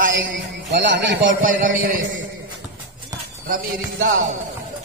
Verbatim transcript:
Ay, wala, rebound by Ramirez. Ramirez daw.